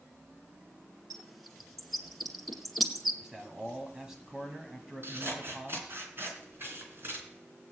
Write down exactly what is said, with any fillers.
Is that all? Asked the coroner after a minute of pause.